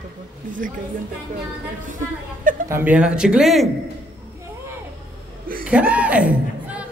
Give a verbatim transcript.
Dice que siente todo. También, Chiclín. ¿Qué?